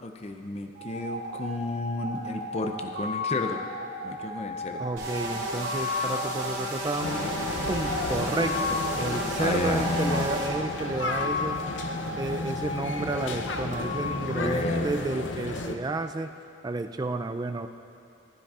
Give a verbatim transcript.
Ok, me quedo con el porqui, con el cerdo. Me quedo con el cerdo. Ok, entonces, para tu correcto. El cerdo es el que le da, es el que le da ese, eh, ese nombre a la lechona, es el ingrediente del que se hace la lechona. Bueno,